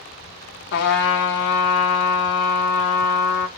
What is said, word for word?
(no speech)